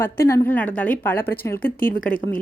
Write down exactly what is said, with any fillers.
பத்து நன்மைகள் நடந்தாலே பல பிரச்சனைகளுக்கு தீர்வு கிடைக்கும்.